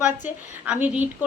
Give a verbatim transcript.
পাচ্ছে, আমি রিড